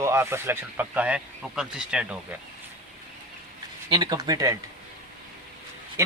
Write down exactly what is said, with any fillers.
तो आपका सिलेक्शन पक्का है, वो कंसिस्टेंट हो गया। इनकम्पिटेंट